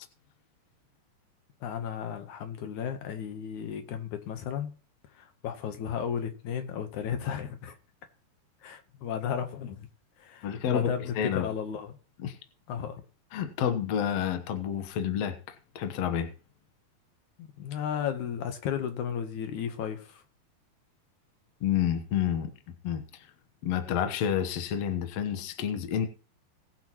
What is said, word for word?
لا انا الحمد لله اي جنبت مثلا بحفظ لها اول اتنين او تلاتة وبعدها رفض. بعد كده ربط وبعدها بنتكل على كيسانة. الله. اه. طب آه، طب وفي البلاك تحب تلعب ايه؟ آه، العسكري اللي قدام الوزير اي خمسة. مم، مم، مم. ما بتلعبش سيسيليان ديفense كينجز ان؟